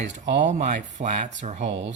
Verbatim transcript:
all my flats or holes